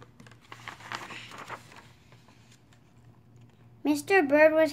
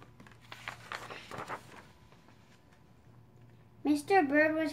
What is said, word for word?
Mister Bird was